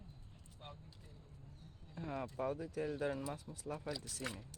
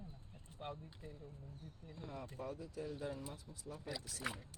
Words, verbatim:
পাউ দিতে পাউ দিতে ধরেন মাছ মাছ লাফাইতেছি না